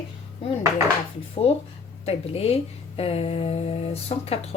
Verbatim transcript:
ونديرها في الفوق طيب لي مية وثمانين